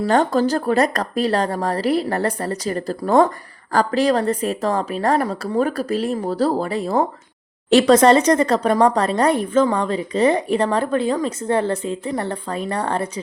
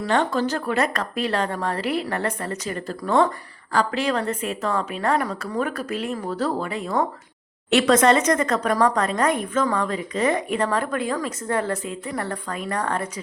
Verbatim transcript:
கொஞ்சம் கூட கப்பி இல்லாத மாதிரி நல்லா சலிச்சு எடுத்துக்கணும். அப்படியே வந்து சேர்த்தோம் அப்படின்னா நமக்கு முறுக்கு பிழியும் போது உடையும். இப்போ சலிச்சதுக்கு அப்புறமா பாருங்கள் இவ்வளோ மாவு இருக்குது. இதை மறுபடியும் மிக்ஸி ஜாரில் சேர்த்து நல்லா ஃபைனாக அரைச்சி